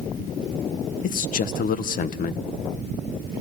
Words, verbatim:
It's just a little sentiment.